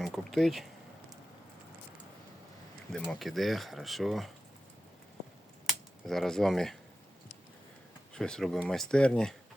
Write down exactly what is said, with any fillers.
коптить. Димок іде, хорошо. Зараз з вами щось робимо в майстерні.